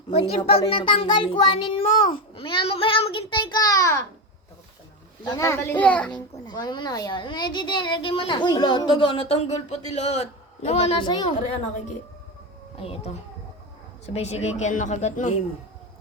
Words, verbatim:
Pwede pag natanggal, kuhanin mo. Mamaya, mamaya, maghintay ka. Takot ka lang. Tatanggalin na. Kuhanin mo na kaya. Ano, dito, lagay mo na. Uy, wala, taga, natanggal pati lahat. Nawa na sa'yo. Tari, anak, kiki. Ay, ito. Sabay sige kaya nakagat mo. Game.